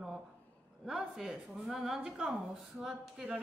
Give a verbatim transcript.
なんせそんな何時間も座ってられ